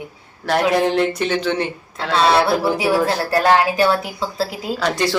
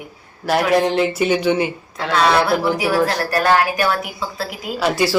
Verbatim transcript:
नाही त्याला लेट चिले जुनी त्याला दोन तीन वर्ष झालं त्याला आणि तेव्हा ती फक्त किती